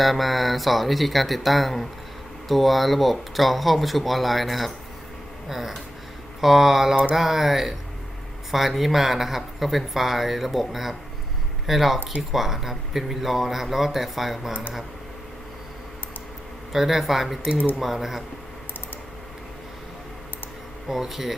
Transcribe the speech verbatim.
จะมาสอนวิธีการติดตั้งตัวระบบจองห้องประชุมออนไลน์นะครับอ่าพอเราได้ไฟล์นี้มานะครับก็เป็นไฟล์ระบบนะครับให้เราคลิกขวานะครับเป็นวินรอนะครับแล้วก็แตกไฟล์ออกมานะครับก็จะได้ไฟล์ meeting room มานะครับโอเค